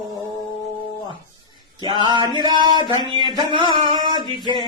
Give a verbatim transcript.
क्या निराधने धनादिके